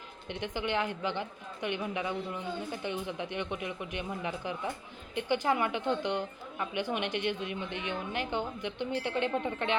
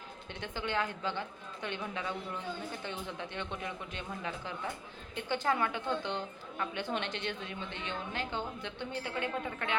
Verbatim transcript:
तर इथं सगळे आहेत बघा तळी भंडारा उधळून नाही का तळी उचलतात येळकोट येळकोट जे भंडार करतात. इतकं छान वाटत होतं आपल्या सोन्याच्या जेजुरीमध्ये येऊन नाही का. जर तुम्ही इथं कडेपठारकडे